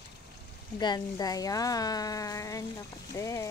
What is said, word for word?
Ganda yan. Look at this.